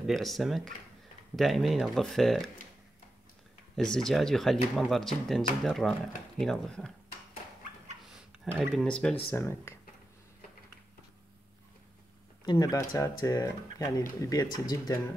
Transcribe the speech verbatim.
بيع السمك دائما ينظف الزجاج ويخليه بمنظر جدا جدا رائع، ينظفه. هاي بالنسبة للسمك. النباتات يعني البيت جدا